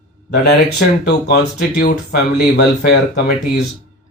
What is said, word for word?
The direction to constitute family welfare committees